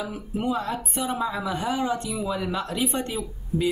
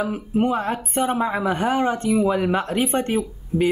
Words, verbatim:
مع أكثر مع مهارة والمعرفة